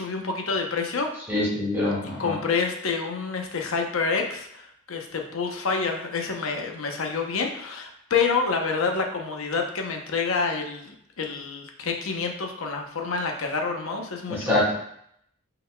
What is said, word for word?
subió un poquito de precio. Sí, sí, pero... Y compré este, un este, HyperX, este Pulsefire, ese me, me salió bien. Pero la verdad la comodidad que me entrega el, el G quinientos con la forma en la que agarro el mouse es mucho. Exacto.